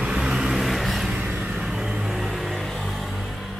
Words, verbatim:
(no speech)